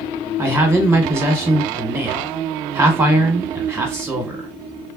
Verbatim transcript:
I have in my possession a nail, half iron and half silver.